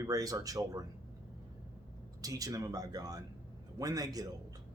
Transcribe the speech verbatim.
we raise our children, teaching them about God, when they get old,